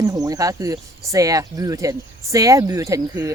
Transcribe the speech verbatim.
หูนะคะคือแซบูเทนแซบูเทนคือ